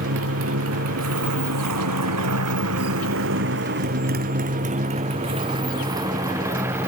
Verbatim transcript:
(no speech)